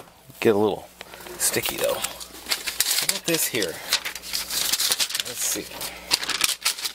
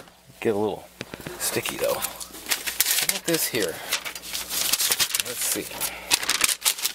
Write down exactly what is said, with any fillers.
Get a little sticky though. How about this here? Let's see.